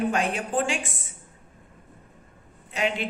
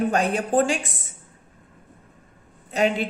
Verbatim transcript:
y upon x, and it